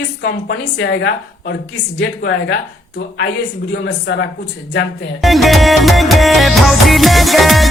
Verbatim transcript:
किस कंपनी से आएगा और किस डेट को आएगा, तो आइए इस वीडियो में सारा कुछ जानते हैं।